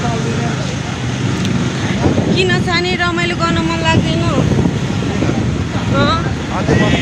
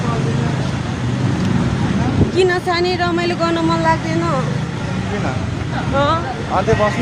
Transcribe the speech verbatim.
किन सानी रमाइलो गर्न मन लाग्दैन?